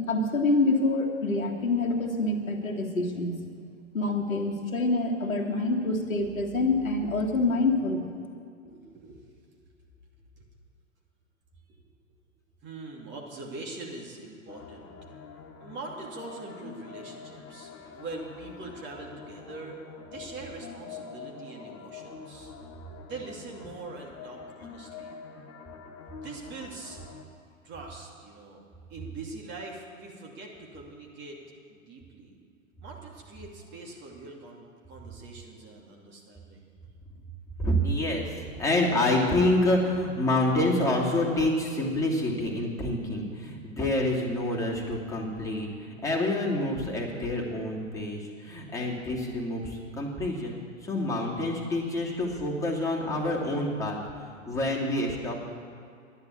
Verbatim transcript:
Observing before reacting helps us make better decisions. Mountains train our mind to stay present and also mindful. Hmm, observation is important. Mountains also improve relationships. When people travel together, they share responsibility and emotions. They listen more and talk honestly. This builds trust, you know. In busy life, we forget to communicate deeply. Mountains create space for real con- conversations and understanding. Yes, and I think uh, mountains also teach simplicity in thinking. There is no rush to complete. Everyone moves at their own pace, and this removes comparison. So mountains teach us to focus on our own path when we stop